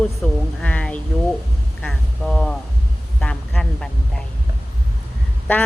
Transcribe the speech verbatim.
ผู้สูงอายุค่ะก็ตามขั้นบันได